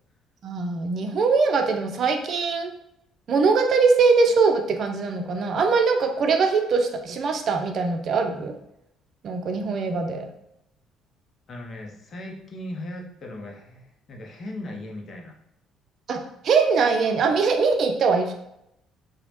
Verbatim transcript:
ああ、日本映画ってでも最近、物語性で勝負って感じなのかな。あんまりなんかこれがヒットした、しましたみたいのってある？なんか日本映画で。あのね、最近流行ったのが、なんか変な家みたいな。あ、変な家に、あ、見、見に行ったわよ。